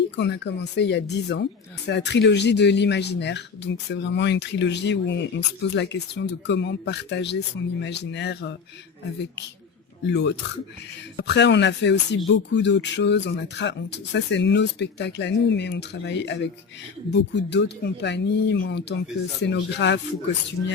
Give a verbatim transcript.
qu'on a commencé il y a dix ans. C'est la trilogie de l'imaginaire. Donc c'est vraiment une trilogie où on, on se pose la question de comment partager son imaginaire avec l'autre. Après, on a fait aussi beaucoup d'autres choses. On a tra- on, ça, c'est nos spectacles à nous, mais on travaille avec beaucoup d'autres compagnies. Moi, en tant que scénographe ou costumière,